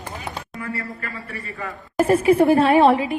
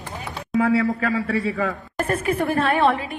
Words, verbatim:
माननीय मुख्यमंत्री जी का। बसेस की सुविधाएं ऑलरेडी